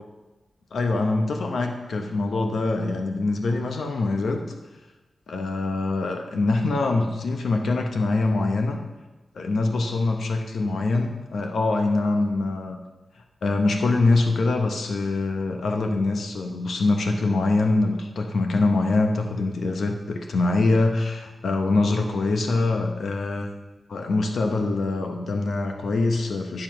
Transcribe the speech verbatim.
أيوه، أنا متّفق معاك في الموضوع ده، يعني بالنسبة لي مثلًا مميزات آآ إن إحنا محطوطين في مكانة اجتماعية معيّنة، الناس باصّة لنا بشكل معيّن، آه آه، أي نعم آآ مش كل الناس وكده، بس آه، أغلب الناس بتبُص لنا بشكل معيّن، بتحطّك في مكانة معيّنة، بتاخد امتيازات اجتماعية آآ ونظرة كويسة، آآ مستقبل آه، قدّامنا كويس في